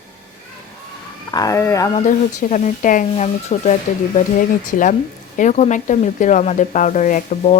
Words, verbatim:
আর আমাদের হচ্ছে এখানে ট্যাং আমি ছোট একটা ডিব্বা ঢেলে নিচ্ছিলাম। এরকম একটা মিল্কেরও আমাদের পাউডারের একটা বড়